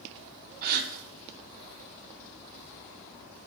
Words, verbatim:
(no speech)